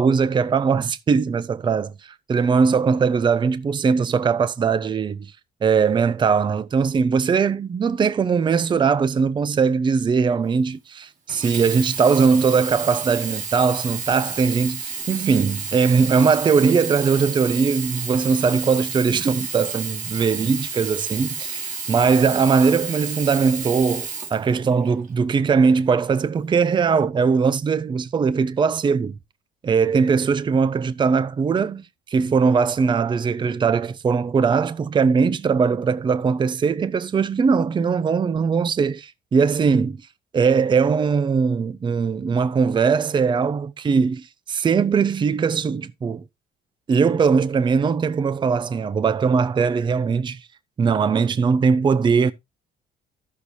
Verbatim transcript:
usa que é famosíssima essa frase. O telemônio só consegue usar vinte por cento da sua capacidade é, mental, né? Então, assim, você não tem como mensurar, você não consegue dizer realmente se a gente está usando toda a capacidade mental, se não está, se tem gente... Enfim, é, é uma teoria atrás da outra teoria, você não sabe qual das teorias estão, estão sendo verídicas, assim, mas a, a maneira como ele fundamentou a questão do, do que, que a mente pode fazer, porque é real, é o lance do, você falou, efeito placebo. É, tem pessoas que vão acreditar na cura, que foram vacinadas e acreditaram que foram curadas, porque a mente trabalhou para aquilo acontecer, e tem pessoas que não, que não vão, não vão ser. E, assim, é, é um, um, uma conversa, é algo que sempre fica, tipo, eu, pelo menos para mim, não tem como eu falar assim, ah, vou bater o martelo e realmente, não, a mente não tem poder